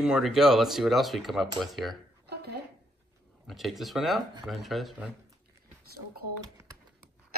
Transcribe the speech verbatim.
More to go. Let's see what else we come up with here. Okay. I'm gonna take this one out. Go ahead and try this one. So cold.